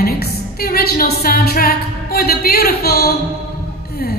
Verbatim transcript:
The original soundtrack or the beautiful